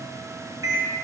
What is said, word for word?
(no speech)